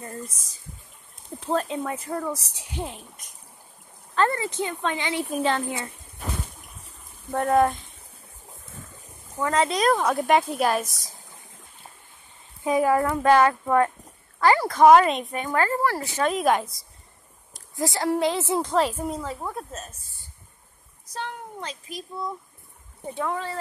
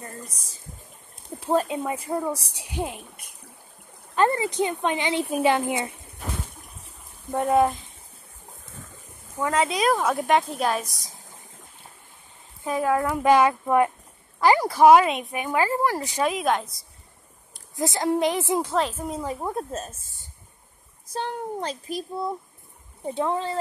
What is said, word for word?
to put in my turtle's tank. I really can't find anything down here. But, uh, when I do, I'll get back to you guys. Hey guys, I'm back, but I haven't caught anything, but I just wanted to show you guys this amazing place. I mean, like, look at this. Some, like, people that don't really